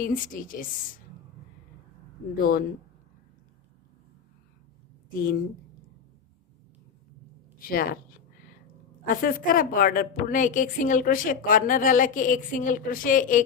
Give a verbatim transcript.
तीन स्टिचेस, दोन, तीन, चार, असंच करा बॉर्डर पूर्ण एक एक सिंगल क्रोशे, कॉर्नर आला की एक सिंगल क्रोशे, एक